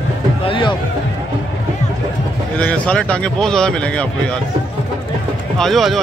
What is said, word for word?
जी आप ये देखें सारे टांगे बहुत ज़्यादा मिलेंगे आपको यार। आ जाओ आ जाओ।